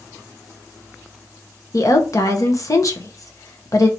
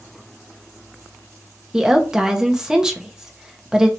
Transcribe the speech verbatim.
The oak dies in centuries, but its